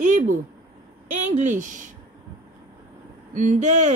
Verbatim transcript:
Igbo, English. Nde